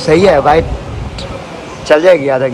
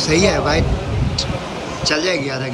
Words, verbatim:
सही है भाई, चल जाएगी आधा